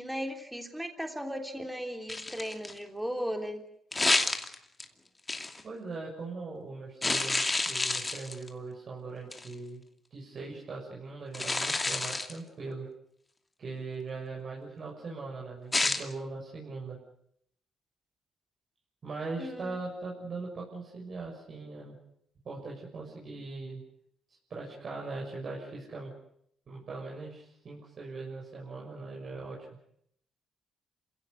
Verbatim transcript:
aí difícil. Como é que tá sua rotina aí? Os treinos de vôlei? Pois é, como o meus treinos de treino de vôlei são durante de sexta a segunda, geralmente é mais tranquilo, porque já é mais no final de semana, né? Nem sempre eu vou na segunda. Mas Hum, tá, tá dando pra conciliar, assim, né? O importante é conseguir praticar, né, atividade física hum, pelo menos cinco, seis vezes na semana, né? Já é ótimo.